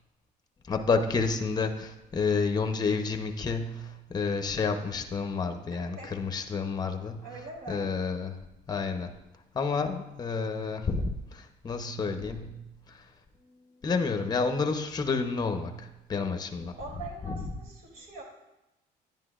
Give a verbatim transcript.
Hatta bir keresinde e, Yonca Evcimik'e e, şey yapmışlığım vardı, yani kırmışlığım vardı. Öyle E, mi? aynen. Ama e, nasıl söyleyeyim? Bilemiyorum. Ya onların suçu da ünlü olmak benim açımdan. Onların aslında suçu yok.